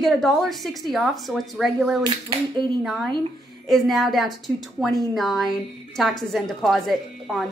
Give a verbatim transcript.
Get a dollar sixty off, so it's regularly three eighty-nine, is now down to two twenty-nine, taxes and deposit on